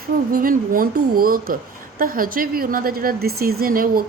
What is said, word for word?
woman want to work ਤਾਂ ਹਜੇ ਵੀ ਉਹਨਾਂ ਦਾ ਜਿਹੜਾ ਡਿਸੀਜ਼ਨ ਹੈ ਉਹ